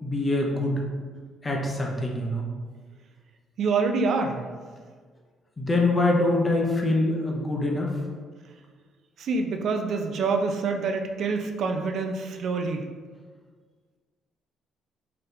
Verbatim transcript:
be a good at something, you know. You already are. Then why don't I feel uh, good enough? See, because this job is said that it kills confidence slowly.